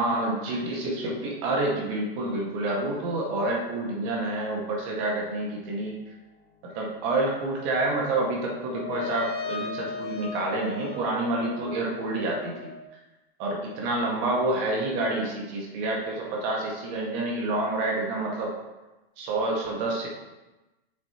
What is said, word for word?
G T six fifty अरे! जी, बिल्कुल, बिल्कुल यार, वो तो ऑयल कूल्ड इंजन है, ऊपर से क्या कहते हैं कि इतनी मतलब ऑयल कूल्ड क्या है मतलब अभी तक तो देखो ऐसा एडिशन कोई निकाले नहीं है, पुरानी वाली तो एयर कूल्ड ही आती थी। और इतना लंबा वो है ही गाड़ी इसी चीज़ के लिए यार छह सौ पचास सीसी का इंजन है कि लॉन्ग राइड एकदम मतलब सौ एक सौ दस से